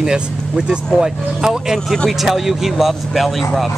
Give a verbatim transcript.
With this boy. Oh, and could we tell you he loves belly rubs?